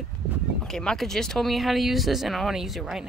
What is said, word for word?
Okay, Micah just told me how to use this, and I want to use it right now.